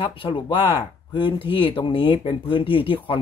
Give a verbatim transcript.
ครับสรุปว่าพื้นที่ตรงนี้เป็นพื้นที่ที่คอน